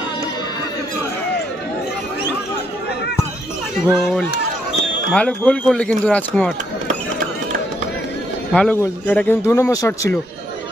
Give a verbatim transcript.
গোল, ভালো গোল করলে কিন্তু রাজকুমার, ভালো গোল। এটা কিন্তু দু নম্বর শট ছিল।